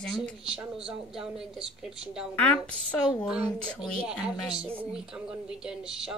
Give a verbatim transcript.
channels out down in the description down below. Absolutely and, yeah, amazing. Every single week I'm going to be doing the show.